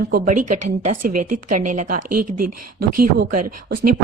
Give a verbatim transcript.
को बड़ी कठिनता से व्यतीत करने लगा। एक दिन दुखी होकर उसने